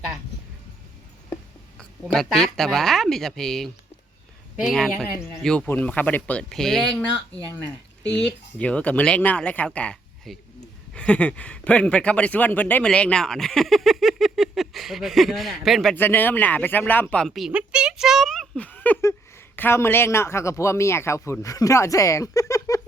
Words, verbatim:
กะกระติดแต่ว่ามีแต่เพลงเพลงงานอยู่พุ่นเขาไม่ได้เปิดเพลงแรงเนาะอย่างน่ะติดเยอะกับมือแรงเนาะแล้วเขากะเพิ่นเพิ่นเขาบริสุทธิ์เพิ่นได้มือแรงเนาะเพิ่นเป็นเสนอหน้าไปซ้ำล้อมปอมปีกมันติดซ้ำเข้ามือแรงเนาะเขากับผัวเมียเขาพุ่นเนาะแจง